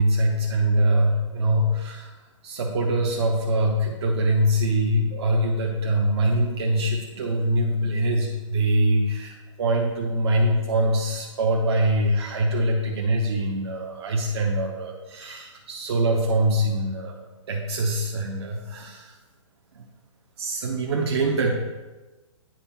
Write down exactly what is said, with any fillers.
insights and uh, you know supporters of uh, cryptocurrency argue that uh, mining can shift to renewable energy. They point to mining farms powered by hydroelectric energy in uh, Iceland or uh, solar farms in uh, Texas, and uh, some even claim that